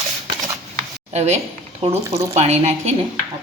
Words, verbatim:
હવે થોડું થોડું પાણી નાખીને